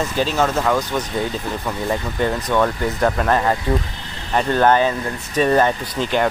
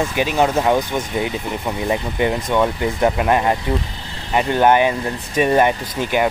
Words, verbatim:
Getting out of the house was very difficult for me. Like my parents were all pissed up and I had to I had to lie, and then still I had to sneak out